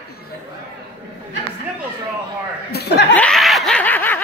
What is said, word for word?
His nipples are all hard.